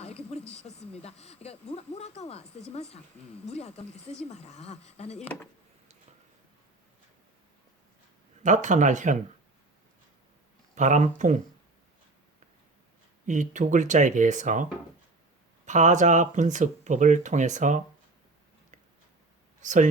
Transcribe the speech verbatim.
이렇게 보내주셨습니다. 그러니까 물, 물 아까워 쓰지 마사. 음. 물이 아까우니까 쓰지 마라. 라는 일... 나타날 현, 바람풍 이 두 글자에 대해서 파자 분석법을 통해서 설